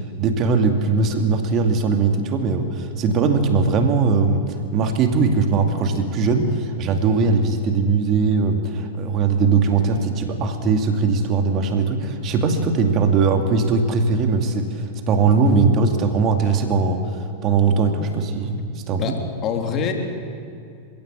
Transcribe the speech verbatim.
des périodes les plus meurtrières de l'histoire de l'humanité, tu vois, mais euh, c'est une période moi, qui m'a vraiment euh, marqué et tout, et que je me rappelle quand j'étais plus jeune, j'adorais aller visiter des musées, euh, euh, regarder des documentaires, tu sais, type Arte, Secrets d'Histoire, des machins, des trucs. Je sais pas si toi, t'as une période euh, un peu historique préférée, même si c'est c'est pas vraiment lourd, mais une période qui t'a vraiment intéressé pendant, pendant longtemps et tout, je sais pas si, si t'as un truc. Bah, en vrai,